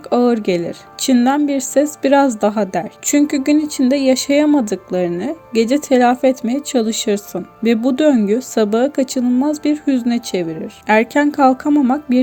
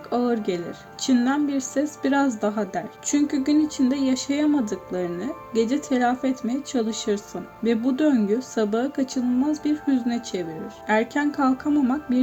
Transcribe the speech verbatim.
ağır gelir. İçinden bir ses biraz daha der. Çünkü gün içinde yaşayamadıklarını gece telafi etmeye çalışırsın ve bu döngü sabaha kaçınılmaz bir hüzne çevirir. Erken kalkamamak bir